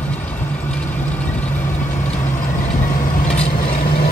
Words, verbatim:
(no speech)